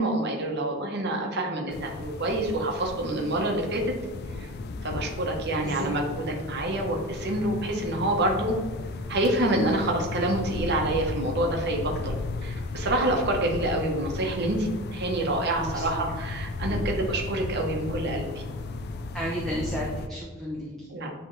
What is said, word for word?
أقوم قايله له والله أنا فاهمة إن أنت هتكون كويس وحفظته من المرة اللي فاتت، فباشكرك يعني على مجهودك معايا، وابتسم له بحيث إن هو برضه هيفهم إن أنا خلاص كلامه تقيل عليا في الموضوع ده فيبطل. بصراحة الأفكار جميلة أوي والنصايح اللي أنتِ اديتيهاني رائعة صراحة، أنا بجد باشكرك أوي من كل قلبي. سعيدة إني ساعدتِك، شكرًا ليكِ. نعم.